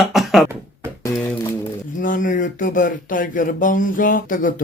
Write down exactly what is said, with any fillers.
Znany youtuber Tiger Bonzo, tego to